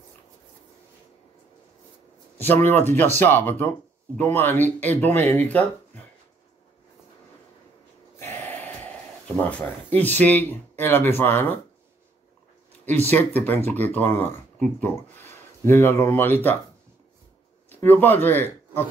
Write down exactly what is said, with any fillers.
Siamo arrivati già sabato, domani è domenica. Il sei è la Befana, il sette penso che torna tutto nella normalità. Mio padre